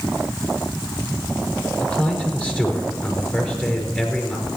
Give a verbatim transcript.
Apply to the store on the first day of every month.